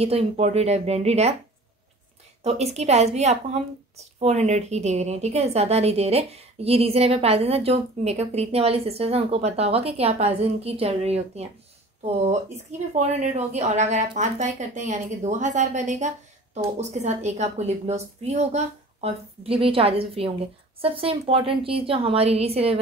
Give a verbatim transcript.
ये तो इम्पोर्टेड है, ब्रांडेड है, तो इसकी प्राइस भी आपको हम फोर हंड्रेड ही दे रहे हैं, ठीक है, ज़्यादा नहीं दे रहे। ये रीज़नेबल प्राइसेस है, जो मेकअप खरीदने वाली सिस्टर्स हैं उनको पता होगा कि क्या प्राइस इनकी चल रही होती हैं। तो इसकी भी फोर हंड्रेड होगी, और अगर आप पाँच बाई करते हैं यानी कि दो हज़ार बनेगा, तो उसके साथ एक आपको लिप ग्लॉस फ्री होगा और डिलीवरी चार्जेस फ्री होंगे। सबसे इम्पॉर्टेंट चीज़ जो हमारी रीसेलर